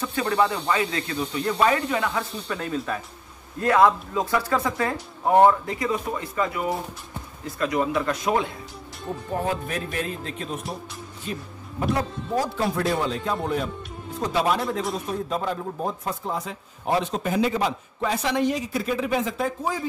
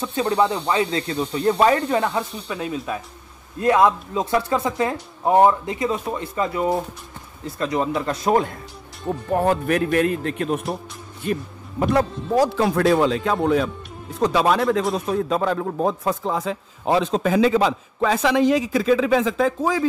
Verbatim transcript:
सबसे बड़ी बात है वाइट। देखिए दोस्तों, ये वाइट जो है ना हर शूज़ पे नहीं मिलता है, ये आप लोग सर्च कर सकते हैं। और देखिए दोस्तों, इसका जो इसका जो अंदर का शोल है वो बहुत वेरी वेरी देखिए दोस्तों, ये मतलब बहुत कंफर्टेबल है, क्या बोलो अब। इसको दबाने में देखो दोस्तों, ये दब रहा है बिल्कुल, बहुत फर्स्ट क्लास है। और इसको पहनने के बाद कोई ऐसा नहीं है कि क्रिकेटर ही पहन सकता है, कोई भी